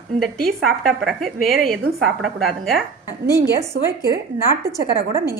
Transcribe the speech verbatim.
இந்த டீ சாப்பிட்ட பிறகு வேறு எதுவும் சாப்பிடக்கூடாதுங்க. நீங்கள் சுவைக்கு நாட்டு சக்கரை கூட நீங்கள்